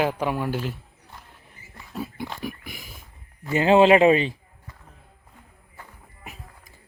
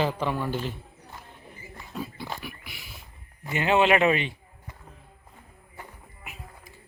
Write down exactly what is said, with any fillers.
ക്ഷേത്രം കണ്ടില്ലേ, ഇതിനെ പോലെയുടെ വഴി.